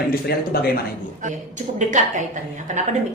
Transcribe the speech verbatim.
Industrial itu bagaimana Ibu? Cukup dekat kaitannya. Kenapa demikian?